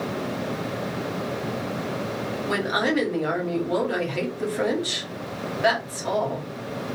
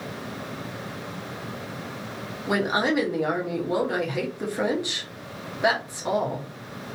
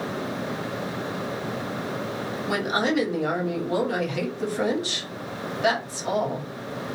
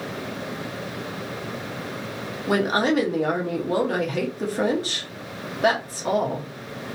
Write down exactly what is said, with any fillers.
When I'm in the Army, won't I hate the French? That's all.